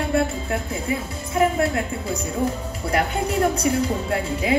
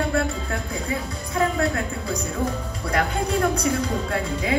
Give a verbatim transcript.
사랑방 북카페 등 사랑방 같은 곳으로 보다 활기 넘치는 공간이 될